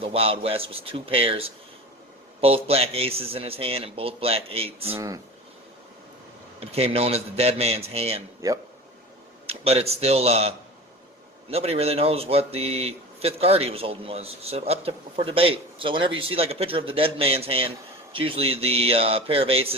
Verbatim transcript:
the Wild West was two pairs, both black aces in his hand and both black eights. Mm. It became known as the Dead Man's Hand. Yep. But it's still, uh, nobody really knows what the fifth card he was holding was. So up to, for debate. So whenever you see like a picture of the Dead Man's Hand, it's usually the uh, pair of aces